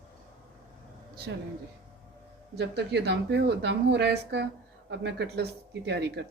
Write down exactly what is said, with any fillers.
चलें जी, जब तक ये दम पे हो दम हो रहा है इसका, अब मैं कटलेट्स की तैयारी करती हूँ।